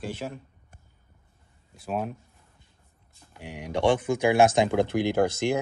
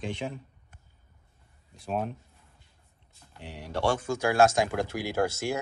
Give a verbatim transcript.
application. This one. And the oil filter last time for the three liter seal.